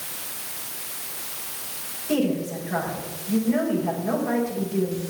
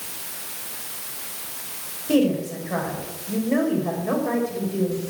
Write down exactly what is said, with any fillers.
Peter, I cried, you know you have no right to be doing